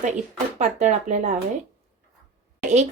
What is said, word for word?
तर इतकं पातळ आपल्याला हवं आहे. एक